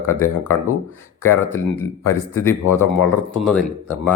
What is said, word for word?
അദ്ദേഹം കണ്ടു. കേരളത്തിൽ പരിസ്ഥിതി ബോധം വളർത്തുന്നതിൽ നിർണായക